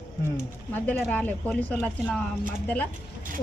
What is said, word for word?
మధ్యలో రాలే పోలీసు వాళ్ళు వచ్చిన మధ్యలో